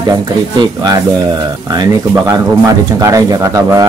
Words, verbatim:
dan kritik. Ada, nah ini kebakaran rumah di Cengkareng, Jakarta Barat.